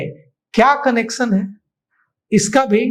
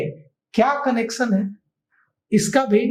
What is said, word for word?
क्या कनेक्शन है इसका भी